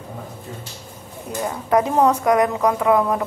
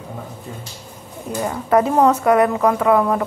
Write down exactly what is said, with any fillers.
Iya, tadi mau sekalian kontrol sama